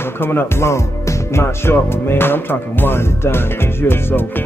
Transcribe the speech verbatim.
I'm coming up long, not short one, man. I'm talking wine and dine, cause you're so